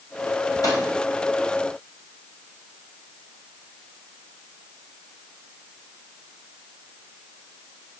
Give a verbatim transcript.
(no speech)